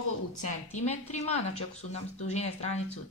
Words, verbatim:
u centimetrima, znači ako su nam dužine stranice u